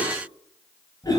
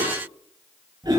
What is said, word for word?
(no speech)